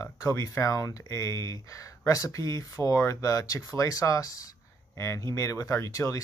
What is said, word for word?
Kobe found a recipe for the Chick-fil-A sauce, and he made it with our utility